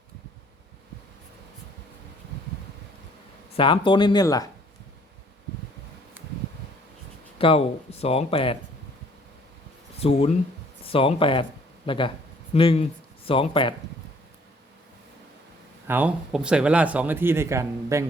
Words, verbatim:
สามตัวเน้นๆล่ะเก้าสองแปดศูนย์สองแปดแล้วก็หนึ่งสองแปดเอาผมใส่เวลาสองนาทีในการแบ่ง